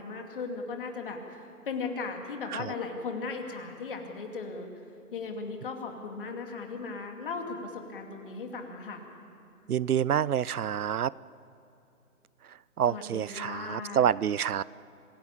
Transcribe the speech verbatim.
มากขึ้นแล้วก็น่าจะแบบเป็นบรรยากาศที่แบบว่าหลายๆคนน่าอิจฉาที่อยากจะได้เจอยังไงวันนี้ก็ขอบคุณมากนะคะที่มาเล่าถึงประสบการณ์ตรงนี้ให้ฟังนะคะยินดีมากเลยครับโอเคสวัสดีครัค่ะบสวัสดีครับ